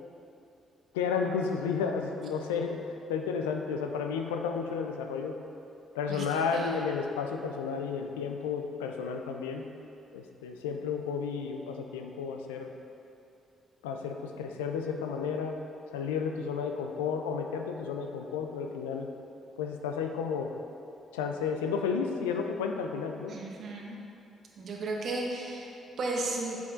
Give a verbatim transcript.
qué eran en sus vidas, no sé, está interesante. O sea, para mí importa mucho el desarrollo personal, el espacio personal y el tiempo personal también. Este, siempre un hobby, un pasatiempo, hacer, hacer pues, crecer de cierta manera, salir de tu zona de confort o meterte en tu zona de confort, pero al final pues estás ahí como chance, siendo feliz y es lo que cuenta al final, ¿no? Uh-huh. Yo creo que pues